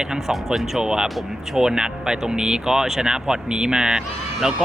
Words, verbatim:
ทั้งสองคนโชว์ครับผมโชว์นัดไปตรงนี้ก็ชนะพอร์ตนี้มาแล้วก็